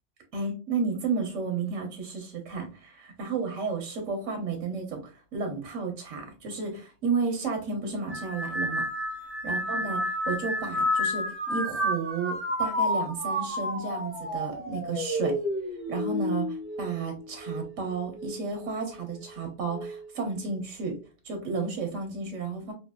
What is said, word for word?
哎，那你这么说，我明天要去试试看。然后我还有试过话梅的那种冷泡茶，就是因为夏天不是马上要来了嘛，然后呢，我就把就是一壶大概两三升这样子的那个水，然后呢，把茶包一些花茶的茶包放进去，就冷水放进去，然后放。